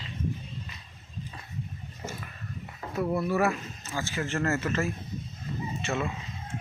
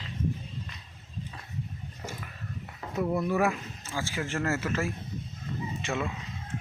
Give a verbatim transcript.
তো বন্ধুরা আজকের জন্য এতটাই, চলো।